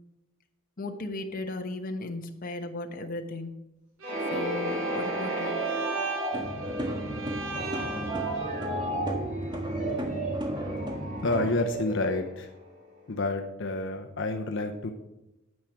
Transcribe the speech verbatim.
motivated or even inspired about everything. So, what about you? Uh, you are saying right, but uh, I would like to